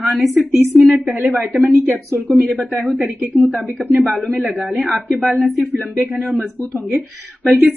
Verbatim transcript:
आने से तीस मिनट पहले विटामिन ई कैप्सूल को मेरे बताए हुए तरीके के मुताबिक अपने बालों में लगा लें। आपके बाल न सिर्फ लंबे, घने और मजबूत होंगे बल्कि